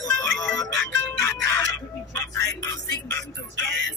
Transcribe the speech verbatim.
I